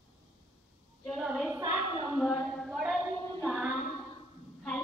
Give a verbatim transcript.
ચલો હવે સાત નંબર કડલનું નામ